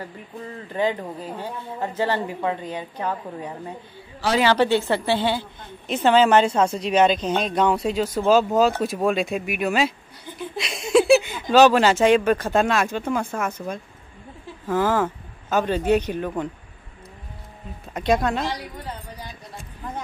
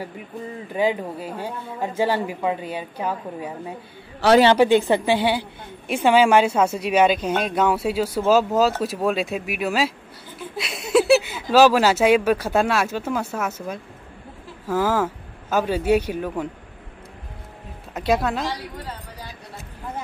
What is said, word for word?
बिल्कुल रेड हो गए हैं और जलन भी पड़ रही है, क्या करूँ यार मैं। और यहाँ पे देख सकते हैं इस समय हमारे सासू जी भी आ रखे हैं गांव से, जो सुबह बहुत कुछ बोल रहे थे वीडियो में लो बुना चाहिए खतरनाक तुम तो सासू बल। हाँ अब रो दिए खिल्लो कौन क्या खाना